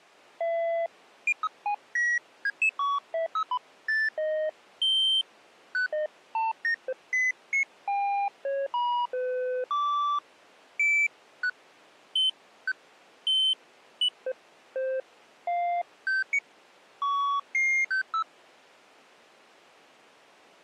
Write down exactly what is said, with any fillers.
(no speech)